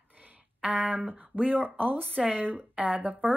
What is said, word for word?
Um, we are also uh, the first